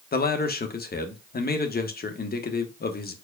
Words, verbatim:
The latter shook his head, and made a gesture indicative of his